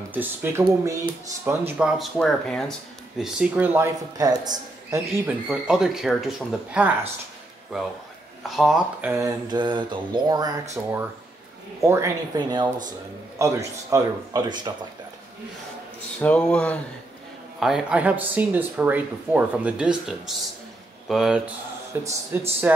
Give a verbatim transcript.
Despicable Me, SpongeBob SquarePants, The Secret Life of Pets, and even for other characters from the past. Well, Hop and uh, the Lorax, or or anything else, and other other other stuff like that. So uh, I I have seen this parade before from the distance, but it's it's sad.